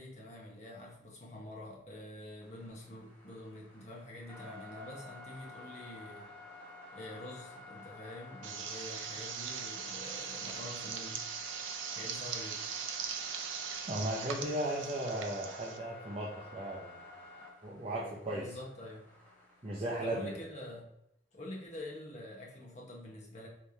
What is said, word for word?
تمام، اللي هي عارف بطاطس محمرة، آه، بيض مسلوق، بيض اومليت، انت فاهم الحاجات دي تمام. انا بس هتيجي تقول لي آه، رز، انت فاهم، ملوخية، الحاجات دي، ومكرونة بشاميل، الحاجات دي سهلة جدا. أما الحاجات دي بقى عايزة حد قاعد في المطبخ بقى و- وعارفه اه كويس، بالظبط ايوه. مش زي طب قول لي حالاتنا كده، كده قول لي كده ايه الاكل المفضل بالنسبة لك؟